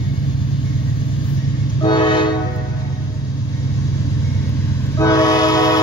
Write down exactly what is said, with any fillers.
(no speech)